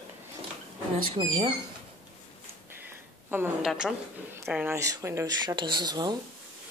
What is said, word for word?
And let's come in here. My mum and dad's room. Very nice window shutters as well.